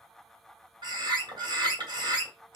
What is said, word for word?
(no speech)